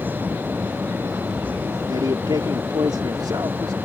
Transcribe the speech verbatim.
that he had taken the poison himself.